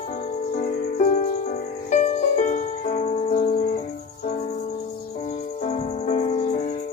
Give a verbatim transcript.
(no speech)